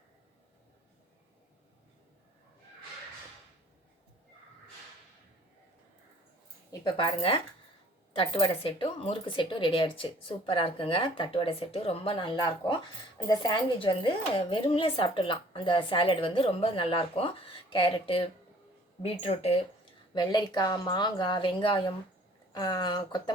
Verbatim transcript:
இப்போ பாருங்கள், தட்டுவடை செட்டும் முறுக்கு செட்டும் ரெடி ஆகிடுச்சு. சூப்பராக இருக்குங்க. தட்டுவடை செட்டு ரொம்ப நல்லாயிருக்கும். அந்த சாண்ட்விச் வந்து வெறுமனே சாப்பிட்டுடலாம். அந்த சாலட் வந்து ரொம்ப நல்லாயிருக்கும். கேரட்டு, பீட்ரூட்டு, வெள்ளரிக்காய், மாங்காய், வெங்காயம், கொத்தமல்லி